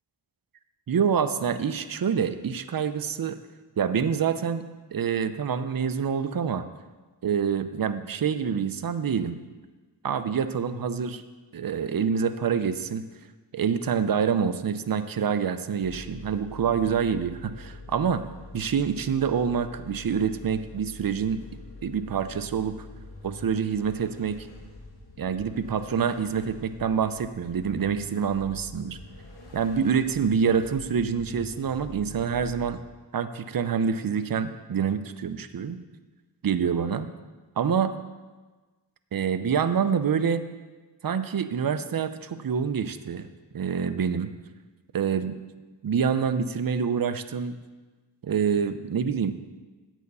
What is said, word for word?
Yo, aslında iş şöyle, iş kaygısı ya benim zaten e, tamam mezun olduk ama e, yani şey gibi bir insan değilim. Abi yatalım hazır e, elimize para geçsin. elli tane dairem olsun hepsinden kira gelsin ve yaşayayım. Hani bu kulağa güzel geliyor. Ama bir şeyin içinde olmak, bir şey üretmek, bir sürecin bir parçası olup o sürece hizmet etmek, yani gidip bir patrona hizmet etmekten bahsetmiyorum. Dedim, demek istediğimi anlamışsındır. Yani bir üretim, bir yaratım sürecinin içerisinde olmak insanı her zaman hem fikren hem de fiziken dinamik tutuyormuş gibi geliyor bana. Ama e, bir yandan da böyle sanki üniversite hayatı çok yoğun geçti e, benim. E, Bir yandan bitirmeyle uğraştım. E, Ne bileyim.